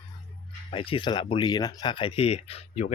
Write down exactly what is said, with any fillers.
ไปที่สระบุรีนะถ้าใครที่อยู่